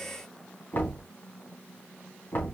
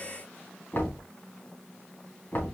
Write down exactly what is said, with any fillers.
(no speech)